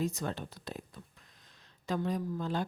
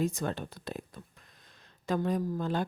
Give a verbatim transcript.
काहीच वाटत होतं एकदम. त्यामुळे मला